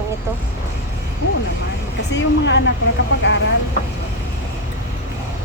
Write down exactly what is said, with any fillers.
Ito. Oo naman. Kasi yung mga anak na kapag aral,